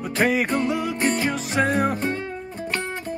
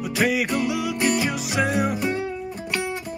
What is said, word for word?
Well, take a look at yourself.